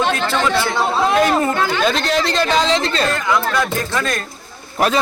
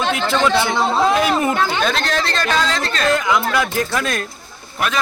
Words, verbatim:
ইচ্ছে করছে এই মুহূর্তে এদিকে এদিকে ডাল এদিকে আমরা যেখানে